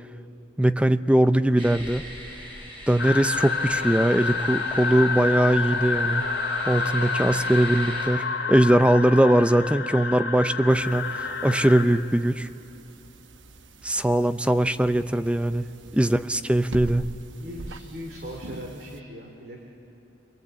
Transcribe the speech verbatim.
Mekanik bir ordu gibilerdi. Daenerys çok güçlü ya. Eli ko- kolu bayağı iyiydi yani. Altındaki askeri birlikler. Ejderhaları da var zaten ki onlar başlı başına aşırı büyük bir güç. Sağlam savaşlar getirdi yani. İzlemesi keyifliydi. İlk büyük savaş herhalde şeydi ya. Bilemedim.